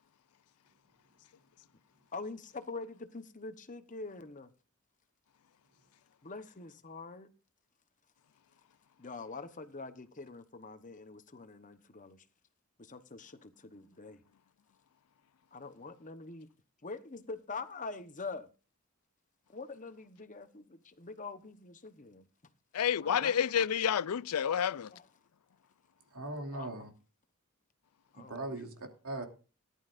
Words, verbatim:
Oh, he separated the piece of the chicken. Bless his heart. Y'all, why the fuck did I get catering for my event and it was two hundred ninety-two dollars? Which I'm still shook it to this day. I don't want none of these. Where is the thighs? Uh, I want none of these big ass pieces of big old pieces of chicken. Hey, why did A J leave y'all group chat? What happened? I don't know. He probably just got that.